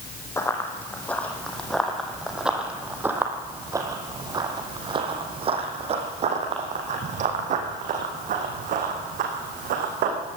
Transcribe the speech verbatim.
(no speech)